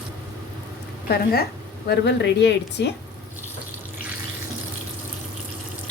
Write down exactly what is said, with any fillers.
பாருங்கள், வறுவல் ரெடி ஆயிடுச்சு.